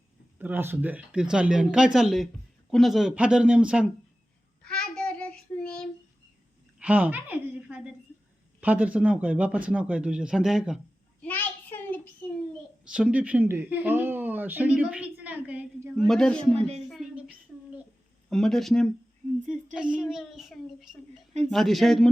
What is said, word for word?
तर असू द्या, ते चालले. आणि काय चाललंय कुणाचं फादर नेम सांग. फादरच नेम. हां, फादरचं फादरचं नाव काय, बापाचं नाव काय तुझ्या? संध्या आहे का? नाही, संदीप शिंदे. संदीप शिंदे. ओ संदीप. मम्मीचं नाव काय तुझ्या? Mother's name. Sandeep Shinde. Mother's name? Sister name Ashwini Sandeep Shinde. आधी शाळेत